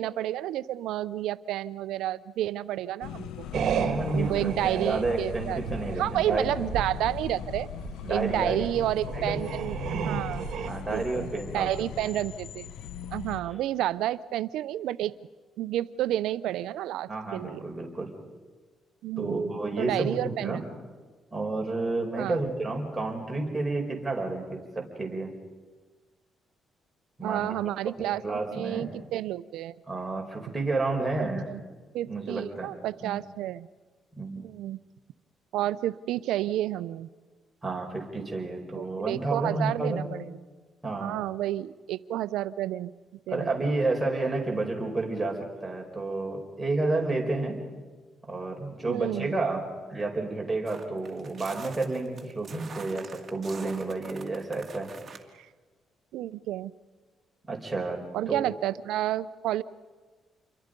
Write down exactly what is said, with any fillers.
देना पड़ेगा ना, जैसे मग या पेन वगैरह देना पड़ेगा ना हमको, वो एक डायरी के साथ। हाँ वही, मतलब ज्यादा नहीं रख रहे, एक डायरी और एक पेन। हाँ डायरी और पेन, डायरी पेन रख देते। हाँ वही, ज्यादा एक्सपेंसिव नहीं, बट एक गिफ्ट तो देना ही पड़ेगा ना लास्ट हाँ हाँ के लिए। बिल्कुल बिल्कुल। तो तो ये सब डायरी हो और पेन गया। रख। और मैं क्या सोच हाँ रहा हूँ, काउंट्री के लिए कितना डालेंगे सबके लिए? मान हाँ, लीजिए हमारी अपनी क्लास क्लास में में कितने लोग हैं? फिफ्टी के अराउंड है, मुझे फिफ्टी, लगता हाँ है। पचास है। हम्म, हम्म, और फिफ्टी चाहिए हमें। हाँ फिफ्टी चाहिए तो तो वन एक को थाउजेंड वन हजार देना थाउजेंड पड़ेगा। हाँ। हाँ वही, एक को हजार रुपया देना और देना अभी पड़ेगा। ऐसा भी है ना कि बजट ऊपर भी जा सकता है, तो एक हजार लेते हैं, और जो हम्म। बचेगा या फिर घटेगा तो बाद में कर लेंगे कुछ लोग उसको, या सबको बोल देंगे भाई ये ऐसा ऐसा है। ठीक है। अच्छा। और तो क्या लगता है, थोड़ा कॉलेज